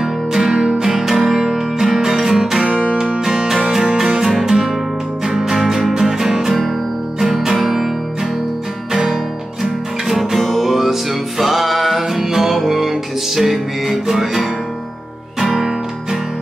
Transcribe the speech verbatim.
Wasn't fine, no one could save me but you.